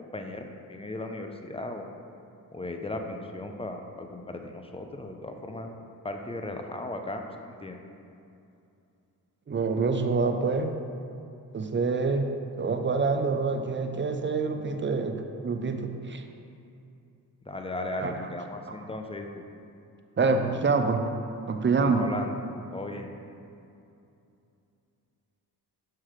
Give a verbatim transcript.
compañero, viene de la universidad o, o es de la pensión para compartir nosotros. De todas formas, un parque relajado acá, ¿sí me entiendes? No, no suma, pues. Entonces, estamos cuadrando, bro. Hay que, hay que hacer el grupito, el grupito. Dale, dale, dale. Quedamos así entonces, ¿viste? Dale, pues, chao, pues. Nos pillamos. Hablando. Todo bien.